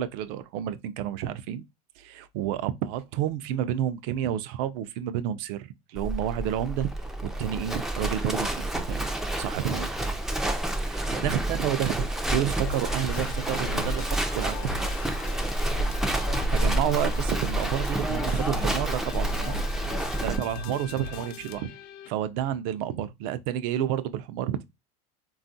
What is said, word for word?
لك اللي دار، هما الاتنين كانوا مش عارفين، وابهاتهم في ما بينهم كيمياء واصحاب، وفي ما بينهم سر، اللي هم واحد العمده والتاني ايه راجل برضه صاحبي. ده اختفى وده اختفى، دول افتكروا اهل ده افتكروا ان ده صح والعكس. فجمعوا بقى قصه الابهات دي بقى، خدوا الحمار ده طبعا ده تبع الحمار، وساب الحمار يمشي لوحده، فوداه عند المقبره، لقى التاني جاي له برضه بالحمار بتاعه.